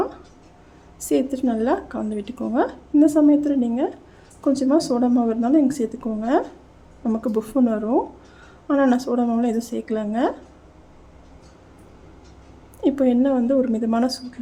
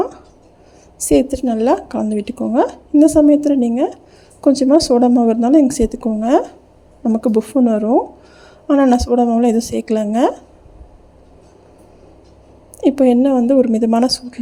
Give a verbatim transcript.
சேர்த்துட்டு நல்லா கலந்து விட்டுக்கோங்க. இந்த சமயத்தில் நீங்கள் கொஞ்சமாக சோடா மாவு இருந்தாலும் இங்கே சேர்த்துக்கோங்க, நமக்கு புஃப்னு வரும். ஆனால் நான் சோடா மாவில் எதுவும் சேர்க்கலைங்க. இப்போ எண்ணெய் வந்து ஒரு மிதமான சூட்டில்